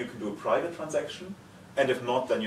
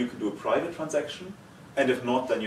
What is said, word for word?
You can do a private transaction, and if not, then you